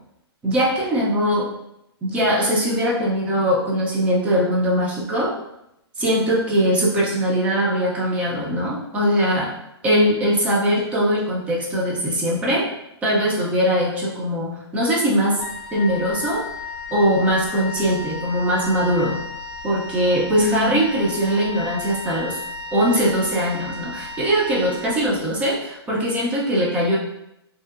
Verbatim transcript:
Ya que Neville ya, o sea, si hubiera tenido conocimiento del mundo mágico, siento que su personalidad habría cambiado, ¿no? O sea, el, el saber todo el contexto desde siempre, tal vez lo hubiera hecho como, no sé si más temeroso o más consciente, como más maduro, porque pues Harry creció en la ignorancia hasta los once doce años, ¿no? Yo digo que los, casi los doce porque siento que le cayó